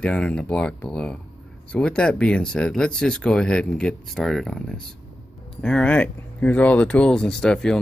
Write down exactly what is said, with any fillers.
down in the block below. So with that being said, let's just go ahead and get started on this. Alright, here's all the tools and stuff you'll